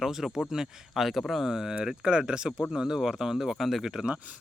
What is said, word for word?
ட்ரௌசரை போட்டுன்னு அதுக்கப்புறம் red colour ட்ரெஸ்ஸை போட்டுன்னு வந்து ஒருத்தன் வந்து உக்காந்துக்கிட்டு இருந்தான்.